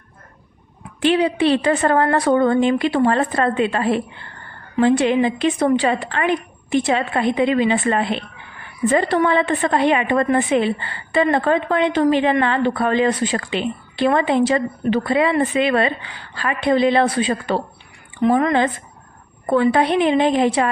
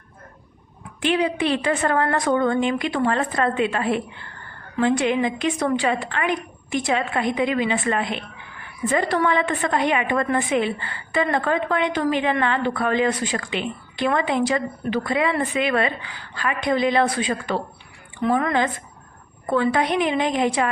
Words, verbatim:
ती व्यक्ती इतर सर्वांना सोडून नेमकी तुम्हालाच त्रास देत आहे, म्हणजे नक्कीच तुमच्यात आणि तिच्यात काहीतरी विनसलं आहे. जर तुम्हाला तसं काही आठवत नसेल तर नकळतपणे तुम्ही त्यांना दुखावले असू शकते किंवा त्यांच्या दुखऱ्या नसेवर हात ठेवलेला असू शकतो. म्हणूनच कोणताही निर्णय घ्यायच्या